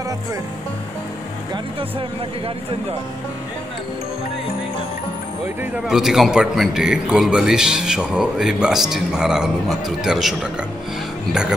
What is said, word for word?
রাত্রে গাড়ি তো সেম নাকি গাড়ি চেঞ্জ হয়? প্রতি কম্পার্টমেন্টে কোলবালিশ সহ এই বাসটির ভাড়া হলো মাত্র তেরোশো টাকা। ঢাকা